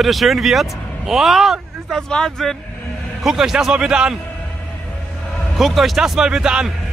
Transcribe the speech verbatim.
heute schön wird. Oh, ist das Wahnsinn! Guckt euch das mal bitte an! Guckt euch das mal bitte an!